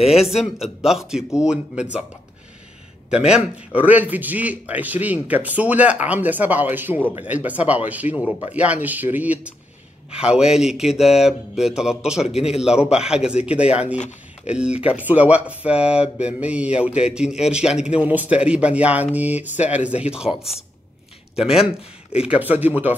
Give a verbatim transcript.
لازم الضغط يكون متظبط. تمام. الرويال في جي عشرين كبسوله عامله سبعة وعشرين وربع، العلبه سبعة وعشرين وربع، يعني الشريط حوالي كده ب تلتاشر جنيه الا ربع حاجه زي كده، يعني الكبسوله واقفه ب مية وتلاتين قرش، يعني جنيه ونص تقريبا، يعني سعر زهيد خالص. تمام. الكبسولات دي متوفره